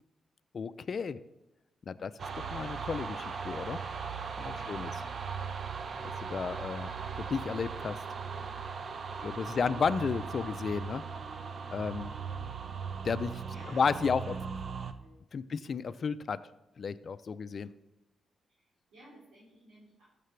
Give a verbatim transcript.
Okay. Na, das ist doch mal 'ne tolle Geschichte, oder? Was Schönes, was du da, äh, für dich erlebt hast. Ja, das ist ja 'n Wandel so gesehen, ne? Ähm, der dich quasi auch erf f 'n bisschen erfüllt hat, vielleicht auch so gesehen. Ja, das denke ich nämlich a